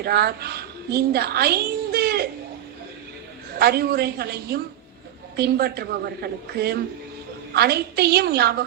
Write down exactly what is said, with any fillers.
இந்த ஐந்து அறிவுரைகளையும் பின்பற்றுபவர்களுக்கு அனைத்தையும் ஞாபகம்